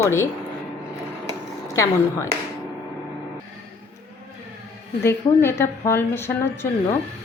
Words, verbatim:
পরে কেমন হয়। দেখুন, এটা ফল মেশানোর জন্য